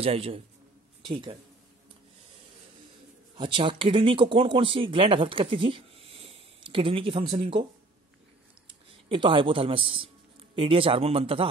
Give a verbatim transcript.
जाइए, ठीक है। अच्छा, किडनी को कौन कौन सी ग्लैंड अफेक्ट करती थी किडनी की फंक्शनिंग को? एक तो हाइपोथैलेमस, एडीएच हार्मोन बनता था